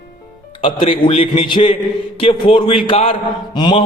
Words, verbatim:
અત્રે ઉલ્લેખનીય છે કે ફોર વ્હીલ કાર